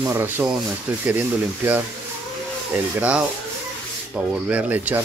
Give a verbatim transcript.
Por esa razón estoy queriendo limpiar el grado para volverle a echar